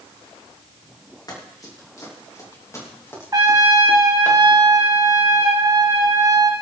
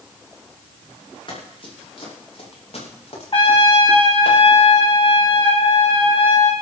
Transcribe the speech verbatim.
(no speech)